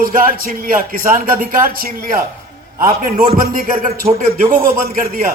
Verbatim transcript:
रोजगार छीन लिया, किसान का अधिकार छीन लिया, आपने नोटबंदी कर कर छोटे उद्योगों को बंद कर दिया।